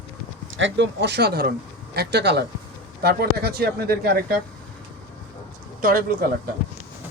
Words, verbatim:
একদম অসাধারণ একটা কালার। তারপর দেখাচ্ছি আপনাদেরকে আরেকটা টরে ব্লু কালারটা।